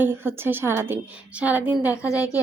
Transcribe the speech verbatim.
হচ্ছে সারাদিন সারাদিন দেখা যায় কি